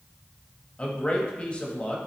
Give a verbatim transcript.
A great piece of luck